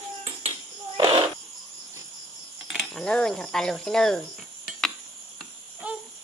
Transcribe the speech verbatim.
Anu, nyok taluh sini.